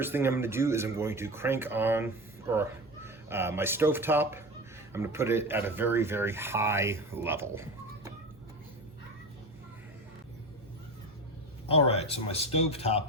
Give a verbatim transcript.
First thing I'm going to do is I'm going to crank on or uh, my stovetop. I'm going to put it at a very, very high level. All right, so my stovetop